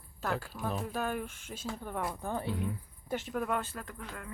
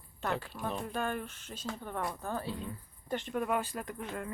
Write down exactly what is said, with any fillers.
Tak, tak? Matylda no. już jej się nie podobało to i mhm. też nie podobało się dlatego, że